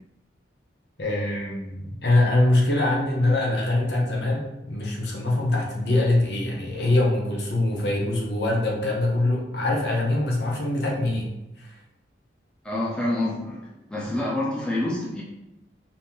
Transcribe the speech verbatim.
آم، انا انا المشكله عندي ان انا الاغاني بتاعت زمان مش مصنفهم تحت دي قالت ايه. يعني هي ام كلثوم وفيروز ووردة والكلام ده كله عارف اغانيهم، بس ما اعرفش مين بتغني ايه. اه فاهم قصدك، بس لا برضه فيروز تقيل.